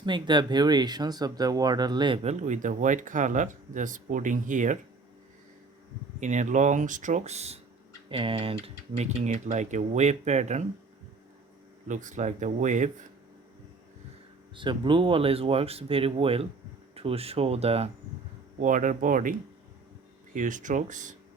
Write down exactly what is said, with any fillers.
Make the variations of the water level with the white color, just putting here in a long strokes and making it like a wave pattern. Looks like the wave. So blue always works very well to show the water body. Few strokes.